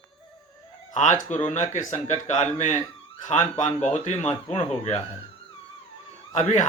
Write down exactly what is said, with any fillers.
आज कोरोना के संकट काल में खान पान बहुत ही महत्वपूर्ण हो गया है। अभी